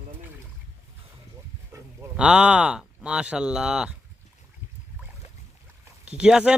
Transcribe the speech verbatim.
হ্যাঁ মাশাআল্লাহ কি কি আছে